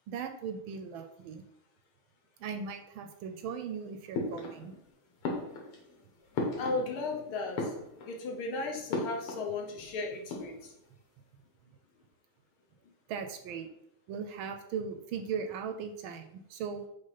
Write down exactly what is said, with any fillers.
That would be lovely. I might have to join you if you're going. I would love that. It would be nice to have someone to share it with. That's great. We'll have to figure out a time. So,